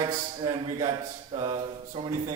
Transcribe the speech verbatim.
And we got uh, so many things.